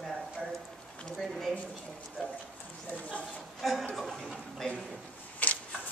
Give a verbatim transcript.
Madam Clerk, I'm afraid the names have changed, though. You said